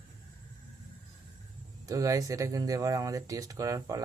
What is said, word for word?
তো গাইস এটা কিন্তু এবার আমাদের টেস্ট করার পালা।